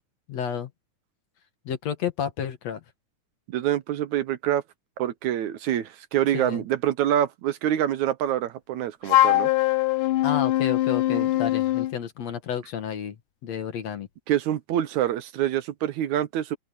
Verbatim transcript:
lado. Yo creo que Papercraft. Yo también puse papercraft porque sí, es que origami. Sí. De pronto la, es que origami es una palabra en japonés como tal, ¿no? Ah, ok, ok, ok. Dale, entiendo. Es como una traducción ahí de origami. Que es un pulsar, estrella supergigante,